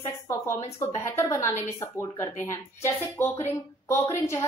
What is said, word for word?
Sex performance को बेहतर बनाने में सपोर्ट करते हैं। जैसे कॉकरिंग, कॉकरिंग जो है